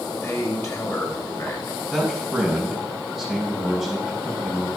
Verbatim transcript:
A teller. That friend, same words